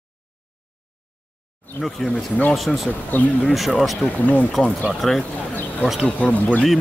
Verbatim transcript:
Nuk jemi të kënaqur se kundryshe është u punu në kontra krejt, është u përmbulim.